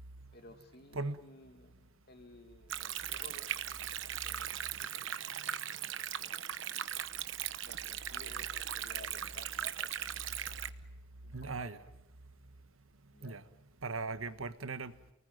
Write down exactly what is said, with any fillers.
pero sí Por... el, el, el cerro de eh, en el sentido de que sería rentar casa. Ah, ya. Ya. Para que poder tener